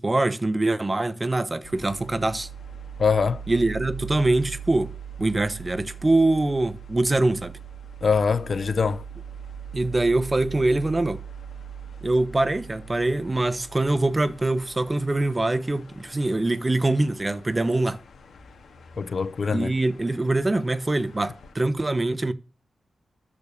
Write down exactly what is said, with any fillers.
forte, não bebia mais, não fez nada, sabe? Tipo, ele tava focadaço. Aham, E ele era totalmente, tipo, o inverso. Ele era tipo Good zero um, sabe? aham, perdidão. E daí eu falei com ele e falei, não, meu, eu parei, cara, parei, mas quando eu vou pra. quando eu- só quando eu fui pra Green Valley que eu, tipo assim, ele, ele combina, tá ligado? Eu perdi a mão lá. Pô, que loucura, né? E ele, eu perguntei, tá, meu, como é que foi ele? Bah, tranquilamente,